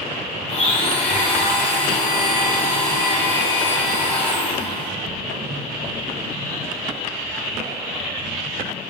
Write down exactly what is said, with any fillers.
(no speech)